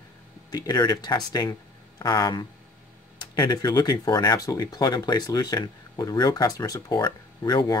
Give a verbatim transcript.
the iterative testing. Um, and if you're looking for an absolutely plug-and-play solution with real customer support, real warranty,